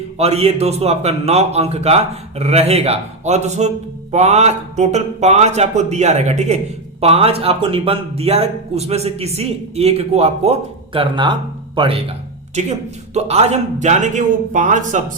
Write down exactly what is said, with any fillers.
और ये दोस्तों आपका नौ अंक का रहेगा। और दोस्तों पांच टोटल पांच आपको दिया रहेगा, ठीक है, पांच आपको निबंध दिया है, उसमें से किसी एक को आपको करना पड़ेगा, ठीक है। तो आज हम जानेंगे वो पांच सब